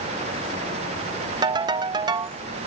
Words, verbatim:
(no speech)